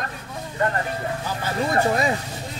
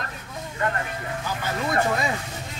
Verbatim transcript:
Lucho, eh.